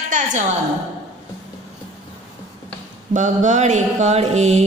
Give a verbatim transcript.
લખતા જવાનું. બગડ એકડ એ